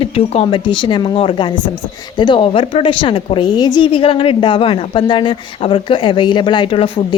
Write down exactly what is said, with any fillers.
To competition among organisms. അതായത് over production ആണ്, കുറേ ജീവികൾ അങ്ങനെ ഉണ്ടാവുകയാണ്. അപ്പോൾ എന്താണ്, അവർക്ക് അവൈലബിൾ ആയിട്ടുള്ള ഫുഡ്